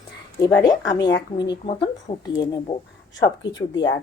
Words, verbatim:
এবারে আমি এক মিনিট মতন ফুটিয়ে নেব সব কিছু দেওয়ার